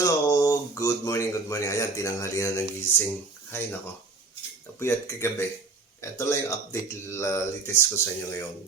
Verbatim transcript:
Hello! Good morning, good morning. Ayan, tinanghali na ng gising. Hay nako, napuyat kagabi. Ito lang yung update uh, latest ko sa inyo ngayon.